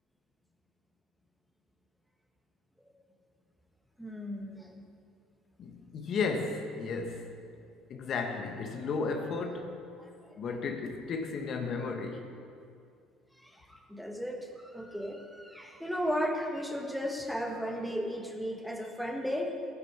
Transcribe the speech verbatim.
Yes, yes, exactly. It's low effort, but it sticks in your memory. Does it? Okay. You know what? We should just have one day each week as a fun day.